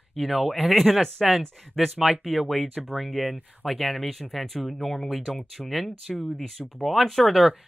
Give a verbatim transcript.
You know, and in a sense, this might be a way to bring in, like, animation fans who normally don't tune into the Super Bowl. I'm sure there